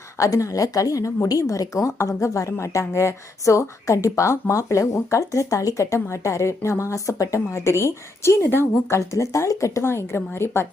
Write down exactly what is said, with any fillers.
அதனால கல்யாணம் முடியும் வரைக்கும் அவங்க வரமாட்டாங்க. ஸோ கண்டிப்பாக மாப்பிள்ளை உன் கழுத்தில் தாலி கட்ட மாட்டாரு. நாம் ஆசைப்பட்ட மாதிரி சீனு தான் உன் கழுத்தில் தாலி கட்டுவாங்கிற மாதிரி பார்த்து